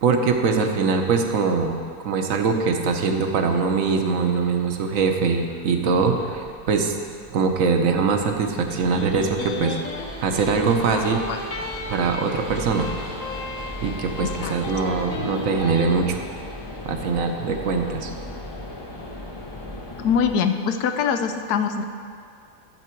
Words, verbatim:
porque pues al final pues como, como es algo que está haciendo para uno mismo y uno mismo es su jefe y, y todo, pues como que deja más satisfacción hacer eso que pues hacer algo fácil para otra persona y que pues quizás no, no te genere mucho al final de cuentas. Muy bien, pues creo que los dos estamos